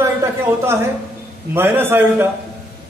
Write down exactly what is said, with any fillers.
Iota क्या होता है? Minus iota.